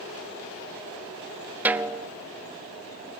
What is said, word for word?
(no speech)